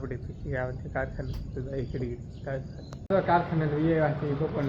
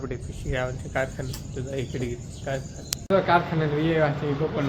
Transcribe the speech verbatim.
આપણે ખુશી આવે છે કારખાને બધા એકડી કારખાને कारखान्यात ये वाचे गोपन